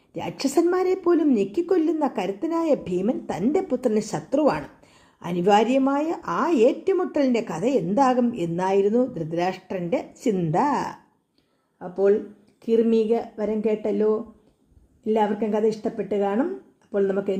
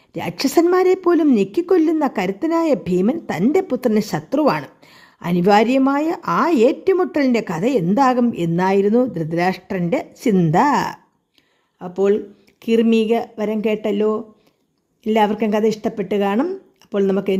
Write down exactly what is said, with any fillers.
രാക്ഷസന്മാരെ പോലും ഞെക്കിക്കൊല്ലുന്ന കരുത്തനായ ഭീമൻ തൻ്റെ പുത്രന് ശത്രുവാണ്. അനിവാര്യമായ ആ ഏറ്റുമുട്ടലിൻ്റെ കഥ എന്താകും എന്നായിരുന്നു ധൃതരാഷ്ട്രൻ്റെ ചിന്ത. അപ്പോൾ കിർമീക വരം കേട്ടല്ലോ. എല്ലാവർക്കും കഥ ഇഷ്ടപ്പെട്ട് കാണും. അപ്പോൾ നമുക്ക്